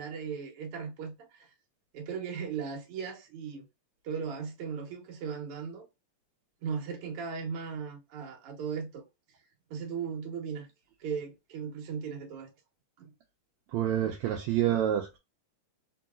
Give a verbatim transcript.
dar eh, esta respuesta. Espero que las I As y todos los avances tecnológicos que se van dando nos acerquen cada vez más a, a todo esto. No sé, ¿tú, tú qué opinas? ¿Qué, ¿Qué conclusión tienes de todo esto? Pues que las I As